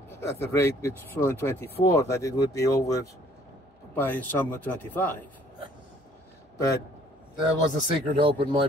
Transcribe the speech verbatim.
at the rate which flew in twenty-four, that it would be over by summer twenty-five. But that was a secret hope in my